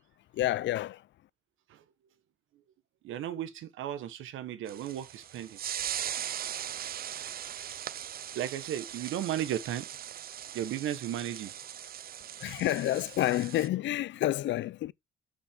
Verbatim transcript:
Yeah, yeah. You're not wasting hours on social media when work is pending. Like I said, if you don't manage your time, your business will manage you. That's fine. That's fine.